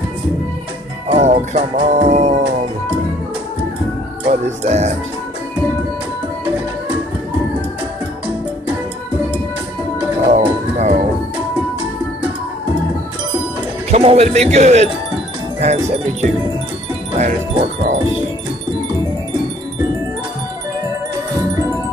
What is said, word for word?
Oh, come on. What is that? Oh, no. Come on, it'll be good. nine seventy-two. Minus four cross.